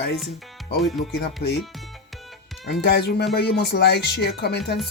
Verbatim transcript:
guys how it look in a plate. And guys, remember you must like, share, comment and